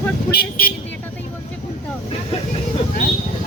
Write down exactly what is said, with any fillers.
খুলে এসেছি কিন্তু এটাতেই বলছে খুলতে হবে।